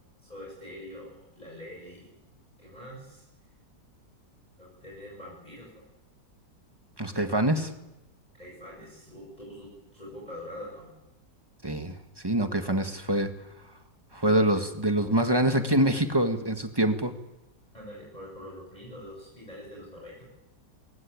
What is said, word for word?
Soda Stereo, La Ley, ¿qué más? De vampiros, ¿no? ¿Los Caifanes? Caifanes, uh, tuvo su, su época dorada, ¿no? Sí, sí, no, Caifanes fue, fue de los, de los más grandes aquí en México en, en su tiempo. Ándale, por, por los dos mil, los finales de los noventa.